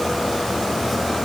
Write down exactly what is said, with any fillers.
(no speech)